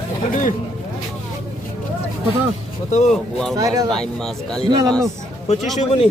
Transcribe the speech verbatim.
কত কত বাইম মাছ কালিনা মাছ পঁচিশ বনি